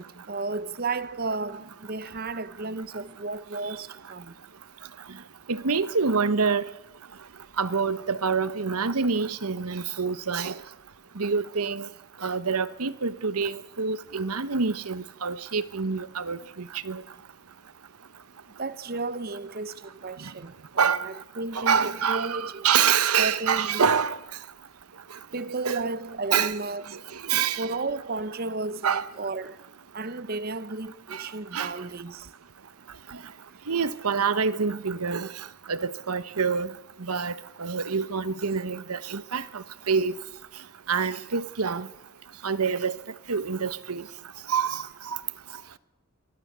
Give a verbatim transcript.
Uh, it's like uh, they had a glimpse of what was to come. It makes you wonder about the power of imagination and foresight. Do you think uh, there are people today whose imaginations are shaping our future? That's really interesting question. Uh, I've been thinking certainly people like Elon Musk, for all controversy or undeniably pushing boundaries. He is polarizing figure, uh, that's for sure. But uh, you can't deny the impact of space and Tesla on their respective industries.